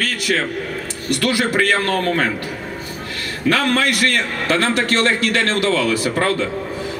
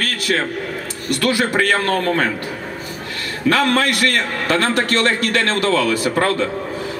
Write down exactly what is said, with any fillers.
Річі з дуже приємного моменту. Нам майже, та нам таки Олег ніде не вдавалося, правда?